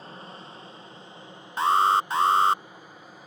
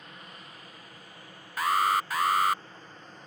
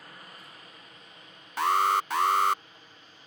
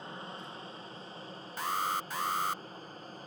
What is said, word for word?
(no speech)